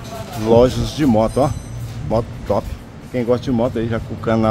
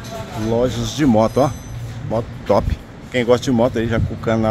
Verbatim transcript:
lojas de moto, ó. Moto top. Quem gosta de moto aí já com o canal